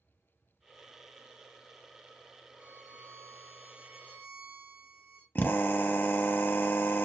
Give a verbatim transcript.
(no speech)